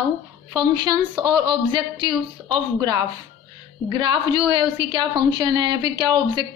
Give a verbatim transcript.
Functions और objectives of graph. Graph जो है उसकी क्या फंक्शन है, फिर क्या ऑब्जेक्ट